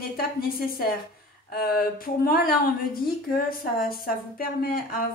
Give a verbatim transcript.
Étape nécessaire. Euh, pour moi, là, on me dit que ça, ça vous permet à